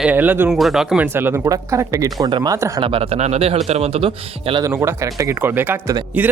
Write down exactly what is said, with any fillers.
ಎಲ್ಲದನ್ನು ಕೂಡ ಡಾಕ್ಯುಮೆಂಟ್ಸ್ ಎಲ್ಲದನ್ನು ಕೂಡ ಕರೆಕ್ಟಾಗಿ ಇಟ್ಕೊಂಡ್ರೆ ಮಾತ್ರ ಹಣ ಬರುತ್ತೆ. ನಾನು ಅದೇ ಹೇಳ್ತಾ ಇರುವಂಥದ್ದು, ಎಲ್ಲದನ್ನು ಕೂಡ ಕರೆಕ್ಟಾಗಿ ಇಟ್ಕೊಳ್ಬೇಕಾಗ್ತದೆ.